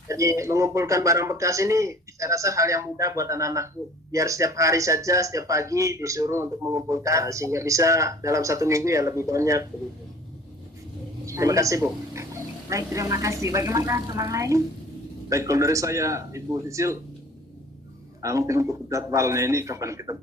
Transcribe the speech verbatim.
Jadi mengumpulkan barang bekas ini saya rasa hal yang mudah buat anak-anakku. Biar setiap hari saja, setiap pagi disuruh untuk mengumpulkan sehingga bisa dalam satu minggu ya lebih banyak begitu. Terima kasih Bu. Baik, terima kasih. Bagaimana teman lain? Baik, kalau dari saya Ibu Sisil, uh, mungkin untuk jadwalnya ini kapan kita